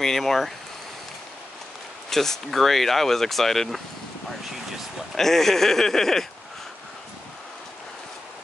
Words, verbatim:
anymore. Just great. I was excited. Aren't you just what?